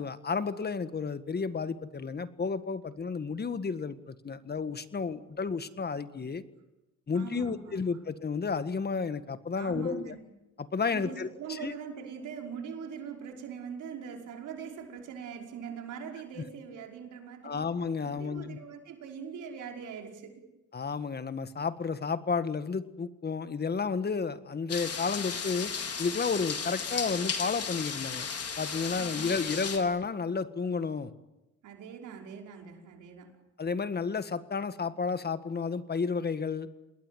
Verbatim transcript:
ஆரம்பத்தில எனக்கு ஒரு பெரிய பாதிப்ப தெரியலங்க. போக போக பார்த்தீங்கன்னா, இந்த முடி உதிர்தல் பிரச்சனை. அதாவது உஷ்ணம் உடல் உஷ்ணம் ஆகி, முடி ஆ. உதிர்வு பிரச்சனை வந்து அதிகமா எனக்கு அப்பதான் நான் ஆமாங்க. உணர்ந்தேன். அப்பதான் எனக்கு நீங்க தெரிஞ்சுச்சு சொல்லும்போது தான் தெரியுது, முடி உதிர்வு பிரச்சனை வந்து இந்த சர்வதேச பிரச்சனை ஆயிருச்சுங்க. இந்த மறதி தேசிய வியாதின்ற மாதிரி, ஆமாங்க, முடி ஆமாங்க. உதிர்வு வந்து இப்ப இந்திய வியாதி ஆயிருச்சு. ஆமாங்க. நம்ம சாப்பிடுற சாப்பாடுலருந்து தூக்கம், இதெல்லாம் வந்து அன்றைய காலம் தொட்டு இதுக்கெல்லாம் ஒரு கரெக்ட்டா வந்து ஃபாலோ பண்ணிக்கிட்டு இருந்தாங்க. பார்த்தீங்கன்னா, இரவு ஆமாங்க. இரவு ஆனா நல்லா தூங்கணும். அதேதான், அதேதாங்க. அதேதான். அதேமாரி நல்ல சத்தான சாப்பாடா சாப்பிடணும். அதுவும் பயிர் வகைகள்.